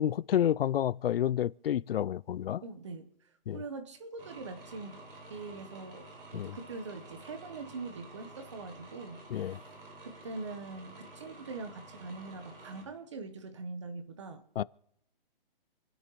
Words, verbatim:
그 호텔 관광학과 이런 데 꽤 있더라고요, 거기가. 어 네. 예. 그래 가지고 친구들이 마침 거기에서 이제 예. 그쪽에서 이제 살고 있는 친구도 있고 했었어 가지고 예. 그때는 그 친구들이랑 같이 다니느라 막 관광지 위주로 다닌다기보다 아.